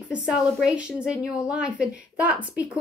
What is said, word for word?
for celebrations in your life, and that's because